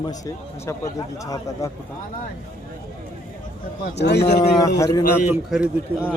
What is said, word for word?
म्हशी अशा पद्धतीच्या हातात दाखवतात. हरियाणातून खरेदी केली.